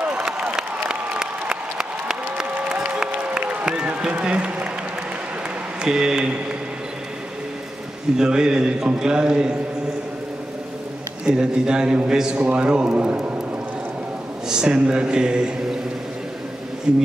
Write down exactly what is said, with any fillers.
De repente, que dovere del conclave era di dare un vescovo a Roma. Sembra che